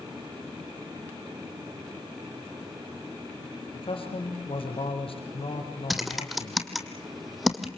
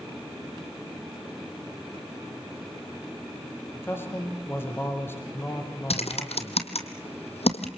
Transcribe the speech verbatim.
Custom was abolished north of Manhattan.